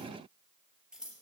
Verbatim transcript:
(no speech)